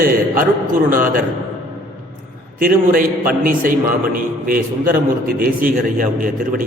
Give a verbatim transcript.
அருட்குருநாதர் திருமுறை பன்னிசை மாமணி வே சுந்தரமூர்த்தி தேசிகர் ஐயாவுடைய திருவடி